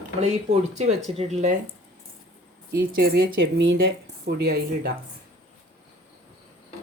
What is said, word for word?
നമ്മൾ ഈ പൊടിച്ച് വെച്ചിട്ടുള്ള ഈ ചെറിയ ചെമ്മീൻ്റെ പൊടി അതിലിടാം.